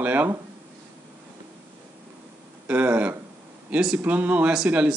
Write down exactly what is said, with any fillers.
paralelo. É, esse plano não é serializado.